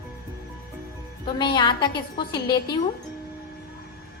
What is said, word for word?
तो मैं यहाँ तक इसको सिल लेती हूँ।